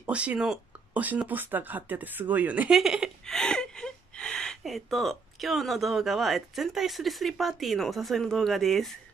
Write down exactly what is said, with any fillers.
推しの、推しのポスターが貼ってあってすごいよね。えっと、今日の動画は、えっと、全体スリスリパーティーのお誘いの動画です。